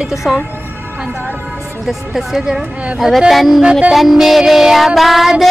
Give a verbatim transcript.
दसो जरा वतन वतन मेरे आबाद